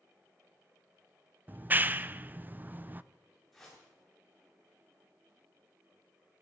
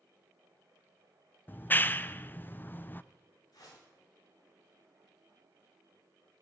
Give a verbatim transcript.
(no speech)